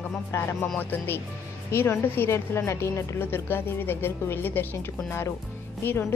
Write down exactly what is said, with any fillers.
సంగమం ప్రారంభమవుతుంది. ఈ రెండు సీరియల్స్ల నటీనటులు దుర్గాదేవి దగ్గరకు వెళ్లి దర్శించుకున్నారు. ఈ రెండు